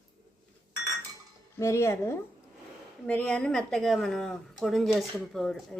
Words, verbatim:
మిరియాలు మిరియాన్ని మెత్తగా మనం పొడిని చేసుకుని పౌడర్